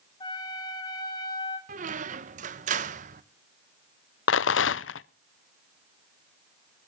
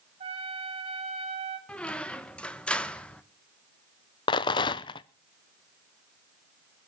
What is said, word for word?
(no speech)